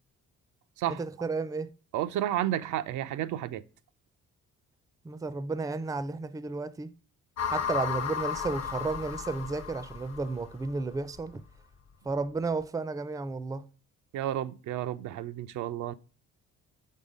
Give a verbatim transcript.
انت صح. تختار ايام ايه؟ هو بصراحة عندك حق، هي حاجات وحاجات. مثلا ربنا يعيننا على اللي احنا فيه دلوقتي، حتى بعد ما كبرنا لسه بنتخرجنا لسه بنذاكر عشان نفضل مواكبين للي بيحصل. فربنا يوفقنا جميعا والله. يا رب يا رب يا حبيبي، ان شاء الله.